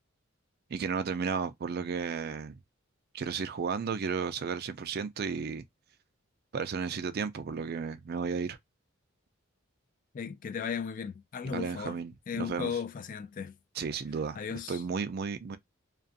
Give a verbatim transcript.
y que no lo he terminado, por lo que quiero seguir jugando, quiero sacar el cien por ciento y para eso necesito tiempo, por lo que me, me voy a ir. Eh, que te vaya muy bien. Hazlo, Vale, por favor. Benjamín, Es nos un juego vemos. fascinante. Sí, sin duda. Estoy Adiós. muy, muy, muy